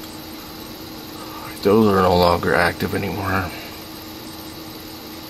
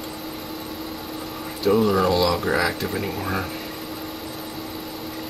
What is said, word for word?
Those are no longer active anymore.